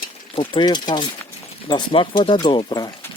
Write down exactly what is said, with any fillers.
попив там. На смак вода добра.